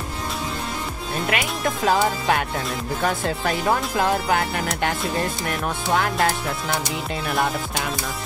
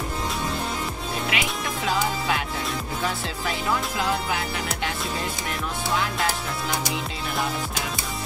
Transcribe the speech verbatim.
I'm trying to flower pattern it because if I don't flower pattern it, as you guys may know, Swan Dash does not retain a lot of stamina.